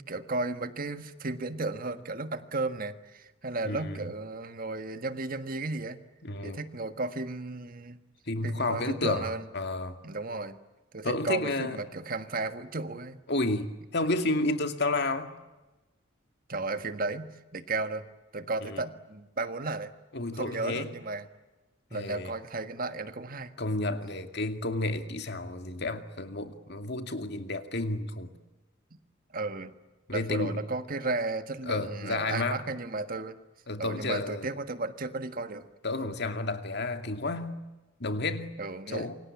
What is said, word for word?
kiểu coi mấy cái phim viễn tưởng hơn, kiểu lúc ăn cơm này, hay là lúc kiểu Ừ. ngồi nhâm nhi nhâm nhi cái gì ấy, thì Ừ. thích ngồi coi phim Phim phim khoa học ờ, viễn viễn tưởng tưởng. hơn. Ờ, Đúng rồi, tôi tớ thích cũng thích coi mấy phim mà uh, kiểu khám phá vũ trụ ấy. ui, thế ông biết phim Interstellar không? Trời ơi phim đấy để keo luôn, tôi coi tới tận Ừ. ba bốn lần đấy, Ui tôi không cũng nhớ luôn thế. nhưng mà lần nào coi Để thấy cái này nó cũng hay. công nhận về cái công nghệ kỹ xảo gì vẽ một vũ trụ nhìn đẹp kinh khủng. Ừ, đợt Với vừa rồi nó tính có cái ra chất lượng ở ra IMAX IMAX ấy, nhưng mà tôi ở ừ, tôi cũng nhưng mà tôi chưa, tiếc quá tôi vẫn chưa có đi coi được. tớ cũng xem nó đặt vé kinh quá, đông hết Ừ, nghe chỗ.